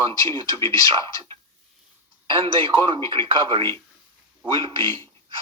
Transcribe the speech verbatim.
continue to be disrupted. And the economic recovery will be